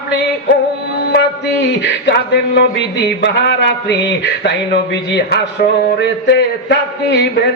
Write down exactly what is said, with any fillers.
উম্মতি কাদের নবী দিবারাত্রি, তাই নবীজি হাসরেতে থাকিবেন